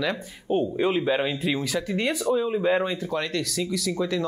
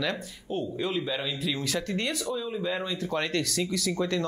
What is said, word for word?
né? Ou eu libero entre um e sete dias, ou eu libero entre quarenta e cinco e cinquenta e nove